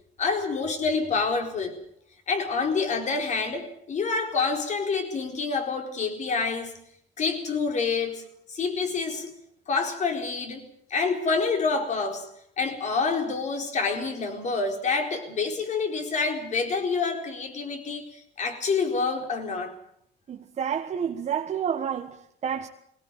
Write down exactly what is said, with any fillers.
or emotionally powerful. And on the other hand, you are constantly thinking about K P Is, click through rates, C P Cs, cost per lead, and funnel drop offs, and all those tiny numbers that basically decide whether your creativity actually worked or not. Exactly, exactly, you're right. That's